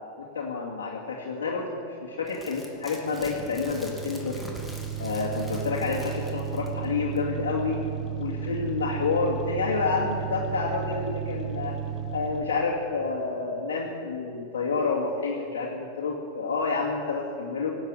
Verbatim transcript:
Utama vai, faccio zero مش فاكر كان حاجة اسمها باين تقريبًا آآ كنت باتفرّج عليه عشان اتفرّجت عليه وجامد أوي، والفيلم حوار أيوه يا عم ده بتاع الراجل اللي كان آآ مش عارف نام في الطيارة وصحي ومش عارف إيه، قُلت له: "آه يا عم أنت بس كمّله."